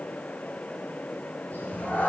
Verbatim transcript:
(no speech)